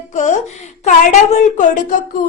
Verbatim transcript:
கடவுள் கொடுக்கக்கூடிய